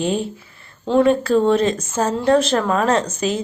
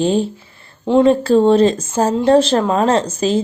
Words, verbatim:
உனக்கு ஒரு சந்தோஷமான செய்தி